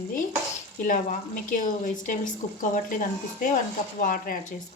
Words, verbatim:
ఇది ఇలా మీకు వెజిటేబుల్స్ కుక్ అవ్వట్లేదు అనిపిస్తే వన్ కప్ వాటర్ యాడ్ చేసుకోండి.